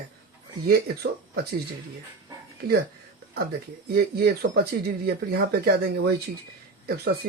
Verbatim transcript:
ये एक सौ पच्चीस डिग्री है। क्लियर। अब देखिए ये ये एक सौ पच्चीस डिग्री है, फिर यहाँ पे क्या देंगे वही चीज़ एक सौ अस्सी